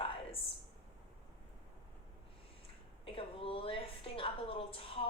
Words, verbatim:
Think of lifting up a little taller.